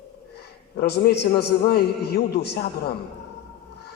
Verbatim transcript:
Разумеется, называя Иуду сябром,